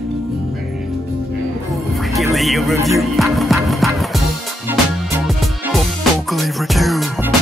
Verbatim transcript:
Vocally review. Vocally review.